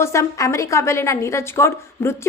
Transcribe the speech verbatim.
కోసం అమెరికా వెళ్లిన నీరజ్ గౌడ్ మృత్యు